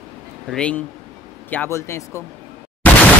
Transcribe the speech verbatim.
Ring क्या बोलते हैं इसको?